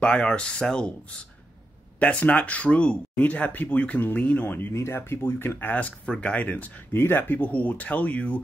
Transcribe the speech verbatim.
by ourselves. That's not true. You need to have people you can lean on. You need to have people you can ask for guidance. You need to have people who will tell you